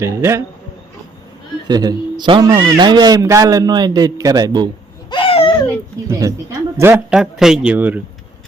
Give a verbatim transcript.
સોનું નવી એમ કાલે નો એડિટ કરાય બહુ જો ટક થઈ ગયું.